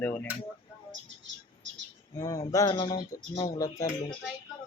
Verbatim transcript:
देऊन घाला नव्हतं नऊला चाललो होतं.